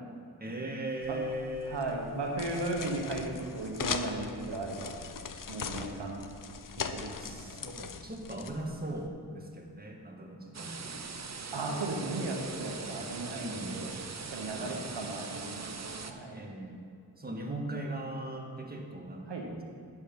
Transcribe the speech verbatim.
えー、はい、真冬の海に入るといけないんですが、ちょっと危なそうですけどね、なんかちょっと。ああ、そうですね、海はちょっと危ないんで、やっぱり流れとかもあります。はい、えー、その日本海側って結構なんか、はい、